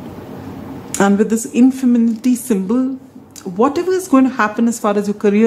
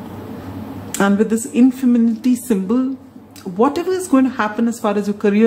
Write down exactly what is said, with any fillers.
And with this infinity symbol, whatever is going to happen as far as your career